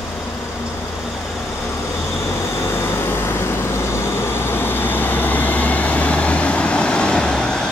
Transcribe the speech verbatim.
(no speech)